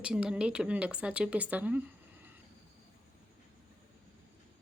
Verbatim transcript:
వచ్చిందండి. చూడండి ఒకసారి చూపిస్తాను.